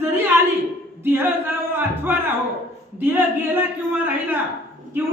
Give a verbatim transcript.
जरी आली देह जावा अथवा राहो देह गेला किंवा राहिला